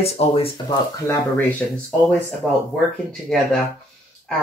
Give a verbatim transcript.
It's always about collaboration. It's always about working together